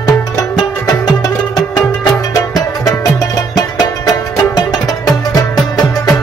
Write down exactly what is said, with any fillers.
(no speech)